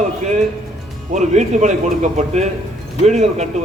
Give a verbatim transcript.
ஒரு வீட்டு மனை கொடுக்கப்பட்டு வீடுகள் கட்டுவது